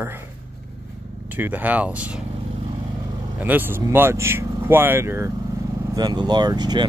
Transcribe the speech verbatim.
to the house. And this is much quieter than the large gym.